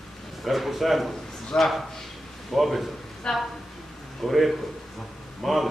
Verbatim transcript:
Карпусенко. За. Бобиця. За. Скоритко. За. Малий.